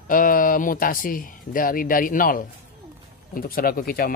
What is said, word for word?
uh, mutasi dari dari nol untuk saudaraku kicau